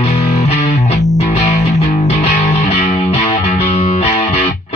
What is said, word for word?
(no speech)